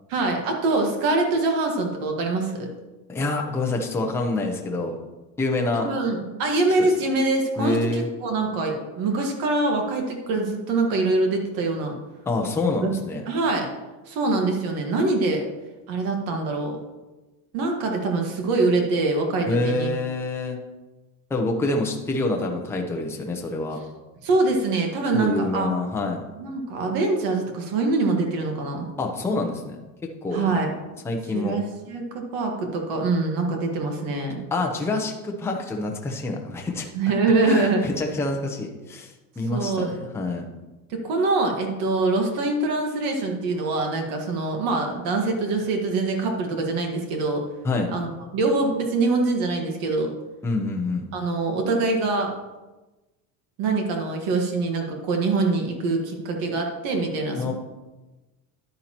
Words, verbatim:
はい。あと、スカーレット・ジョハンソンとかわかります？いや、ごめんなさい、ちょっとわかんないですけど、有名な多分、あ、有名です、人です。有名です。この人結構ええ、なんか、昔から若い時からずっとなんかいろいろ出てたような。あ、そうなんですね。はい。そうなんですよね。何で、あれだったんだろう。なんかで多分すごい売れて、若い時に。ええ、多分僕でも知ってるような多分タイトルですよね、それは。そうですね。多分超なんか、有名な、あ、はい。なんかアベンジャーズとかそういうのにも出てるのかな。あ、そうなんですね。結構、はい。最近ジュラも。シックパークとか、うん、なんか出てますね。あ、ジュラシックパークちょっと懐かしいな。めっちゃ、めちゃくちゃ懐かしい。見ましたね。そう。はい。で、この、えっと、ロストイントランスレーションっていうのは、なんかその、まあ、男性と女性と全然カップルとかじゃないんですけど、はい。うんあの、両方別に日本人じゃないんですけど、うんうん。あの、お互いが何かの表紙になんかこう、日本に行くきっかけがあって、みたいな、そあ、